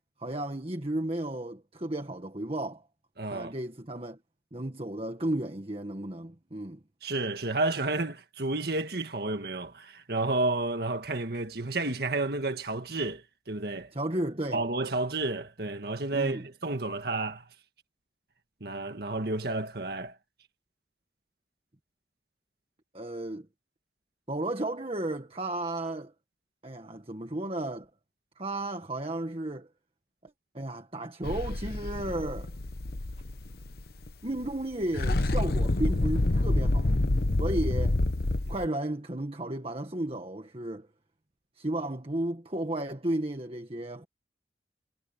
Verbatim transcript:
好像一直没有特别好的回报。看看这嗯。一次他们能走得更远一些，能不能？嗯。是是，他喜欢组一些巨头有没有？然后然后看有没有机会。像以前还有那个乔治，对不对？乔治，对。保罗乔治，对，然后现在嗯。送走了他，那然后留下了可爱。呃，保罗·乔治他，哎呀，怎么说呢？他好像是，哎呀，打球其实命中率效果并不是特别好，所以快船可能考虑把他送走，是希望不破坏队内的这些